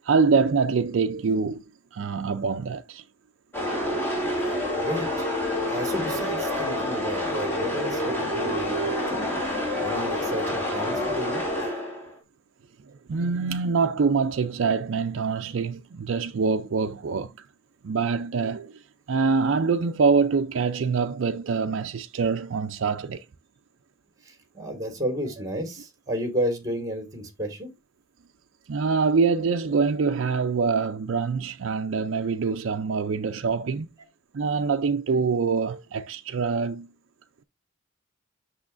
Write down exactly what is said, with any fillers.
I'll definitely take you uh, up on that. Great. Uh, so besides thinking about work, what else have you been up to? Any exciting plans for the week? Mm, not too much excitement, honestly. Just work, work, work. But uh, uh, I'm looking forward to catching up with uh, my sister on Saturday. Uh, that's always nice. Are you guys doing anything special? Uh, we are just going to have uh, brunch and uh, maybe do some uh, window shopping. Uh, nothing too uh, extra.